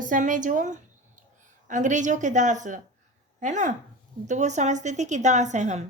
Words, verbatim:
समय जो अंग्रेज़ों के दास है ना, तो वो समझते थे कि दास हैं हम,